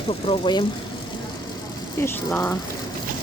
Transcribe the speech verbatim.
Попробуємо. Пішла.